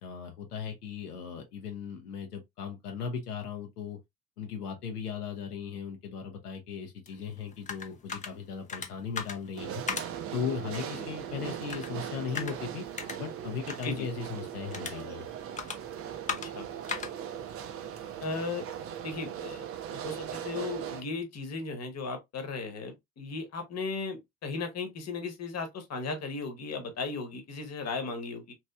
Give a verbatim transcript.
अ, होता है कि अ, इवन मैं जब काम करना भी चाह रहा हूँ तो उनकी बातें भी याद आ जा रही हैं, उनके द्वारा बताई गई ऐसी चीज़ें हैं कि जो मुझे काफ़ी ज़्यादा परेशानी में डाल रही हैं। तो हालाँकि कि पहले ऐसी समस्या नहीं होती थी, बट अभी के जी, टाइम पे जी। ऐसी समस्याएँ हो रही हैं। अच्छा। अ, देखिए, हो सकता है तो ये चीज़ें जो हैं, जो आप कर रहे हैं, ये आपने कहीं न कहीं किसी न किसी के साथ तो साझा करी होगी या बताई होगी, किसी से राय माँगी होगी।